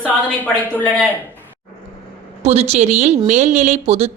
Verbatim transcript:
சாதனை படைத்துள்ளனர். புதுச்சேரியில் மேல்நிலை பொதுத்